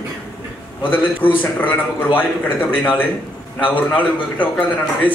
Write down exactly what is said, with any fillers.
முதல்ல க்ரூ சென்டர்ல நமக்கு ஒரு வாய்ப்பு கிடைத்த அப்படின்னாலே நான் ஒரு நாள் உங்ககிட்ட உட்காந்து நான் பேசி